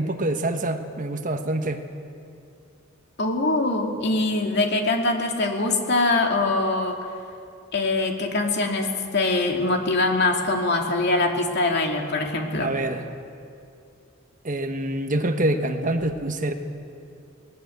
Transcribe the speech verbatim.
Un poco de salsa, me gusta bastante. Uh, ¿y de qué cantantes te gusta o eh, qué canciones te motivan más como a salir a la pista de baile, por ejemplo? A ver, em, yo creo que de cantantes puede ser